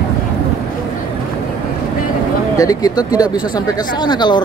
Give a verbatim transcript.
Jadi kita tidak bisa sampai ke sana kalau